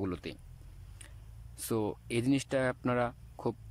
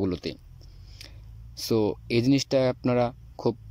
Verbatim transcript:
গুলোতে। সো এই জিনিসটা আপনারা খুব